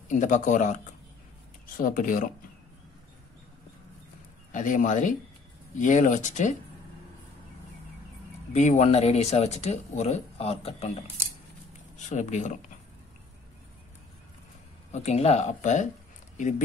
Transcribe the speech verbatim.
இந்த பக்கம் ஒரு ஆர்க். ஸோ அப்படி வரும். அதே மாதிரி ஏழு வச்சுட்டு பி ஒன்னை ரேடியஸாக வச்சுட்டு ஒரு ஆர்க் கட் பண்ணுறோம். ஸோ இப்படி வரும். ஓகேங்களா? அப்போ இது